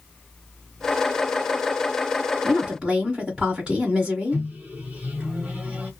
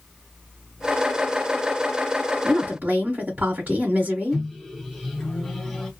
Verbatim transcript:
I'm not to blame for the poverty and misery.